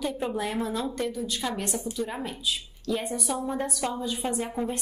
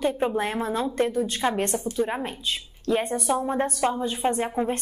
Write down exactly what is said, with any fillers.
ter problema, não ter dor de cabeça futuramente. E essa é só uma das formas de fazer a conversão